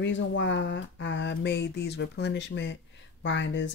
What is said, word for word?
The reason why I made these replenishment binders